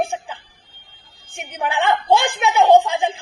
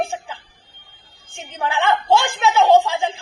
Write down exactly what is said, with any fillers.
सकता। सिद्धि बड़ा होश में तो हो साजन